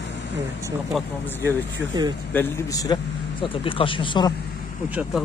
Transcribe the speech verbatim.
Evet, kapatmamız gerekiyor. Evet. Belli bir süre. Zaten birkaç gün sonra o çatlak